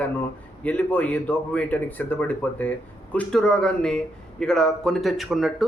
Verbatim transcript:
వెళ్ళిపోయి ధూపం వేయటానికి సిద్ధపడిపోతే కుష్ఠరోగాన్ని ఇక్కడ కొని తెచ్చుకున్నట్టు